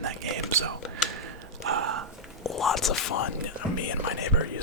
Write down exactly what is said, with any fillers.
that game. So uh, lots of fun. Me and my neighbor used